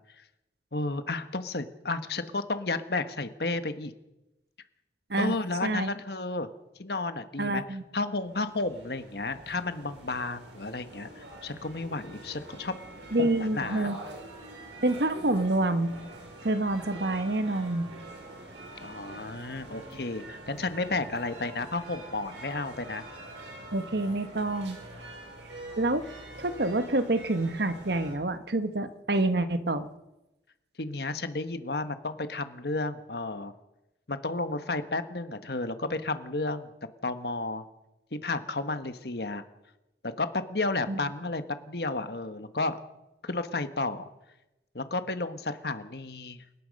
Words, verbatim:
เอออ่ะต้องใส่อ่ะฉันก็ต้องยัดแบกใส่เป้ไปอีกอ่าเออแล้วอัใช่นนั้นละเธอที่นอนอ่ะดีไหมอะไรผ้าห่มผ้าห่มอะไรอย่างเงี้ยถ้ามันบางๆหรืออะไรอย่างเงี้ยฉันก็ไม่ไหวฉันก็ชอบดีห่มหนาเธอเป็นผ้าห่มรวมเธอนอนสบายแน่นอนๆอ๋อโอเคงั้นฉันไม่แบกอะไรไปนะผ้าห่มหมอนไม่เอาไปนะโอเคไม่ต้องแล้วถ้าเกิดว่าเธอไปถึงหาดใหญ่แล้วอ่ะเธอจะไปยังไงต่อทีเนี้ยฉันได้ยินว่ามันต้องไปทำเรื่องเออมันต้องลงรถไฟแป๊บหนึ่งอ่ะเธอแล้วก็ไปทำเรื่องกับตมที่ผ่านเข้ามาเลเซียแต่ก็แป๊บเดียวแหละปั๊มอะไรแป๊บเดียวอ่ะเออแล้วก็ขึ้นรถไฟต่อแล้วก็ไปลงสถานี